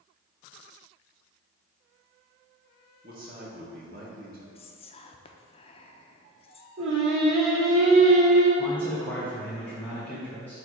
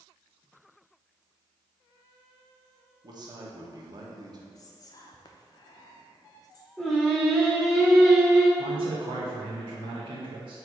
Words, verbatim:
Mine's a card for any dramatic entrance.